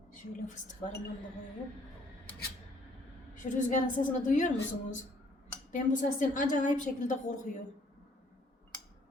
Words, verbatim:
Şöyle fıstıklarımdan da koyuyorum. Şu rüzgarın sesini duyuyor musunuz? Ben bu sesten acayip şekilde korkuyorum.